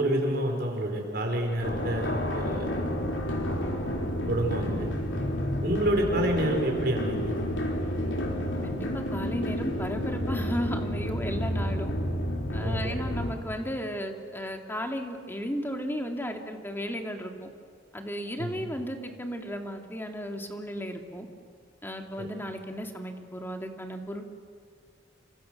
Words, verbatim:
ஒரு விதமா வந்து அவங்களுடைய காலை நேரத்த அ தொடங்குவாங்க. உங்களுடைய காலை நேரம் எப்படி அமையும்? கண்டிப்பா காலை நேரம் பரபரப்பா அமையும் எல்லா நாளும். அ ஏன்னா நமக்கு வந்து அ காலை எழுந்த உடனே வந்து அடுத்தடுத்த வேலைகள் இருக்கும். அது இரவே ம்ஹ்ம். வந்து திட்டமிடுற மாதிரியான ஒரு சூழ்நிலை இருக்கும். அ இப்ப வந்து சரி. நாளைக்கு என்ன சமைக்க போறோம்? அதுக்கான பொருட்